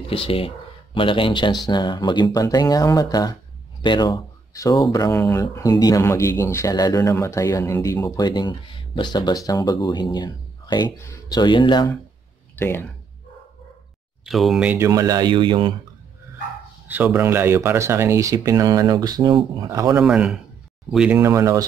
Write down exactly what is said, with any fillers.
kasi malaki ang chance na maging pantay nga ang mata, pero sobrang hindi na magiging siya, lalo na mata yun. Hindi mo pwedeng basta-bastang baguhin yun. Okay? So, yun lang. Ito yan. So, medyo malayo yung sobrang layo. Para sa akin, isipin ng ano, gusto nyo, ako naman, willing naman ako